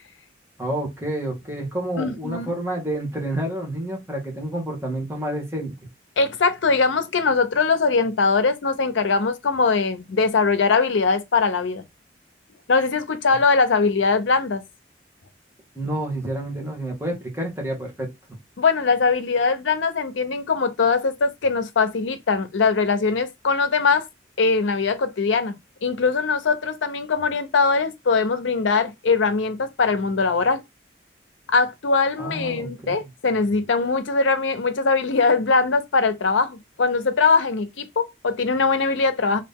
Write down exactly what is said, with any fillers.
Ok, ok. Es como una Ujú. forma de entrenar a los niños para que tengan un comportamiento más decente. Exacto, digamos que nosotros los orientadores nos encargamos como de desarrollar habilidades para la vida. No sé si has escuchado lo de las habilidades blandas. No, sinceramente no. Si me puede explicar, estaría perfecto. Bueno, las habilidades blandas se entienden como todas estas que nos facilitan las relaciones con los demás en la vida cotidiana. Incluso nosotros también como orientadores podemos brindar herramientas para el mundo laboral. Ah, ok. Actualmente se necesitan muchas herrami- muchas habilidades blandas para el trabajo. Cuando usted trabaja en equipo o tiene una buena habilidad de trabajo,